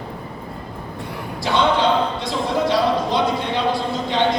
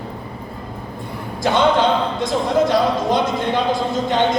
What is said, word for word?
जहां जहां जैसे होता है ना, जहां धुआं दिखेगा तो समझो क्या